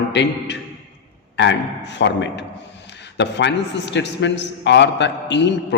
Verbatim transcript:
content and format. The financial statements are the end